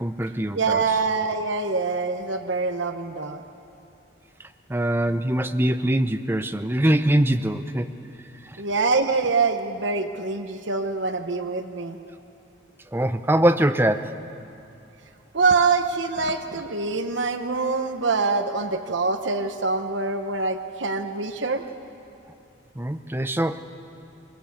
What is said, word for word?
compared to your cats. Yeah, yeah, yeah. He's a very loving dog. And he must be a clingy person, really clingy dog. Yeah, yeah, yeah. He's very clingy. He always wanna be with me. Oh, how about your cat? Well, she likes to be in my room, but on the closet or somewhere where I can't reach her. Okay, so